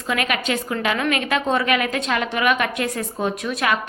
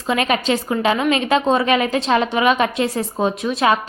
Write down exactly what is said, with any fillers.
తీసుకొని కట్ చేసుకుంటాను. మిగతా కూరగాయలు అయితే చాలా త్వరగా కట్ చేసేసుకోవచ్చు చాకు